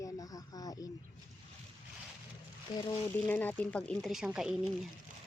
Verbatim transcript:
Yan, nakakain. Pero di na natin pag-interest ang kainin yan.